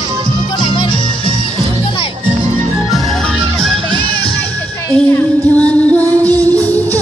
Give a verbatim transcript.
Em theo anh qua những